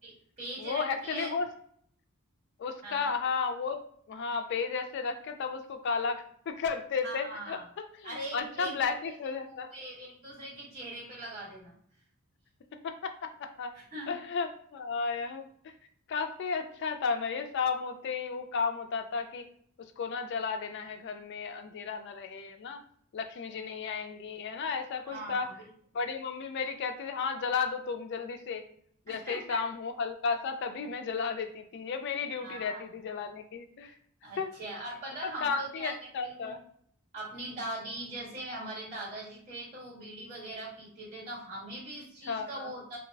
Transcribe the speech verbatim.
Page वो रख के। एक्चुअली वो उसका, हाँ हाँ वो, हाँ पेज ऐसे रख के तब उसको काला करते हाँ थे। हाँ, अरे एक अच्छा एक ब्लैकिश हो जाता। दूसरे एक दूसरे के चेहरे पे लगा देना। हाँ यार, काफी अच्छा था ना ये, शाम होते ही वो काम होता था कि उसको ना जला देना है, घर में अंधेरा ना रहे है ना, लक्ष्मी जी नहीं आएंगी, है ना, ऐसा कुछ था। हाँ बिल्कुल। बड़ी मम्मी मेरी कहती थी हाँ जला दो तुम जल्दी से, जैसे ही शाम हो हल्का सा तभी मैं जला देती थी, ये मेरी ड्यूटी रहती थी हाँ जलाने की। अच्छा, और पता तो हम लोग काफी क्या अच्छा करते था। थे, अपनी दादी जैसे हमारे दादाजी थे तो वो बीड़ी वगैरह पीते थे, तो हमें भी इस चीज हाँ का वो हाँ। होता